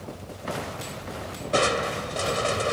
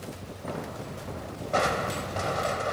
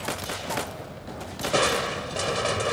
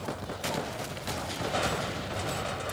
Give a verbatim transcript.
(no speech)